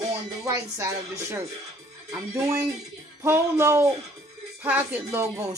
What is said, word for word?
on the right side of the shirt. I'm doing Polo pocket logo